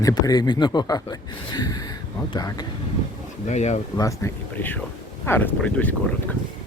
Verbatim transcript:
не перейменували. Отак. Сюди я, власне, і прийшов. Зараз пройдусь коротко.